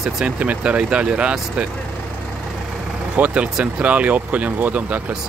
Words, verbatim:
deset centimetara i dalje raste. Hotel Central je opkoljen vodom, dakle